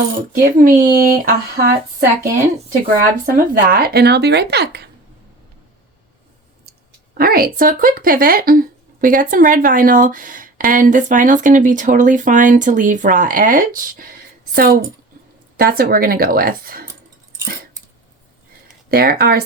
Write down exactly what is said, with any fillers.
Give me a hot second to grab some of that, and I'll be right back. All right, so a quick pivot. We got some red vinyl, and this vinyl is going to be totally fine to leave raw edge. So that's what we're going to go with. There are